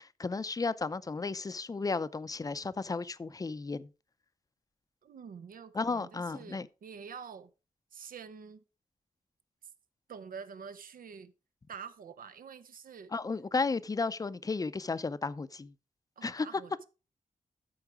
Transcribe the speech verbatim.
可能需要找那种类似塑料的东西来刷，它才会出黑烟。嗯，也有可然后能就啊，那是你也要先懂得怎么去打火吧，因为就是啊，我我刚才有提到说，你可以有一个小小的打火机。哦，打火机